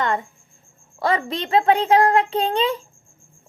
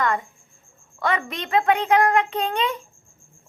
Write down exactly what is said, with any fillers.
और बी पे परिकलन रखेंगे